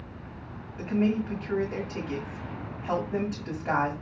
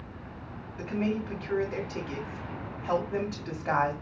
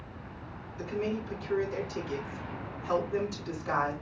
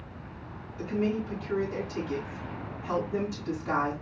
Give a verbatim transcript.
The committee procured their tickets, helped them to disguise